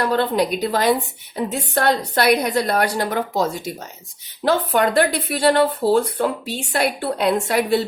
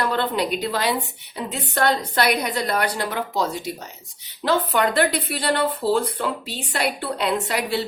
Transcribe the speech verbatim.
number of negative ions and this side has a large number of positive ions. Now further diffusion of holes from p side to n side will